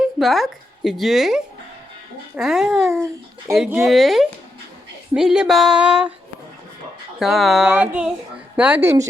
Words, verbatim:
Bak Ege. Aa, Ege. Merhaba. Ha. Neredeymiş?